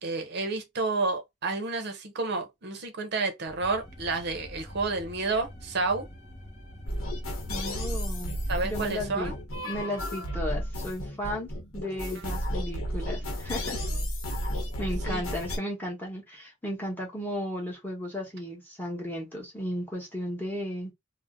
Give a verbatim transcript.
Eh, he visto algunas así como, no soy cuenta de terror, las de El Juego del Miedo, Saw. Oh, ¿Sabes cuáles son? Vi, me las vi todas, soy fan de las películas. Me encantan, es que me encantan, me encanta como los juegos así sangrientos en cuestión de,